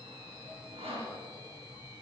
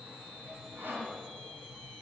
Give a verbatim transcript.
(no speech)